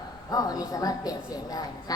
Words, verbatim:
ห้องนี้สามารถเปลี่ยนเสียงได้